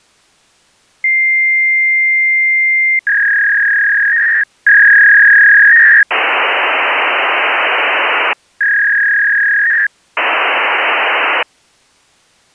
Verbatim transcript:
(no speech)